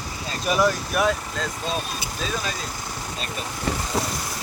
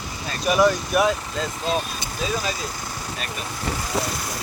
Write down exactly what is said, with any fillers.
চলো enjoy, let's go. দেখো নাকি একদম